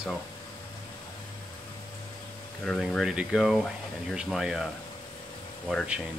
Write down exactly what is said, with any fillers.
So got everything ready to go, and here's my uh, water change.